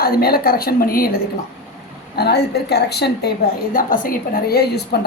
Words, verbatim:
அது மேலே கரெக்ஷன் பண்ணி எழுதிக்கலாம். அதனால் இது பேர் கரெக்ஷன் டேப். இதுதான் பசங்க இப்போ நிறைய யூஸ் பண்ணுறாங்க.